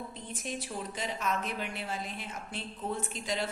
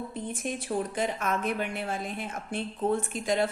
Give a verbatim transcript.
पीछे छोड़कर आगे बढ़ने वाले हैं अपने गोल्स की तरफ।